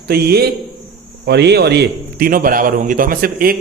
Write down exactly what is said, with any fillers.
तो ये और ये और ये तीनों बराबर होंगी, तो हमें सिर्फ एक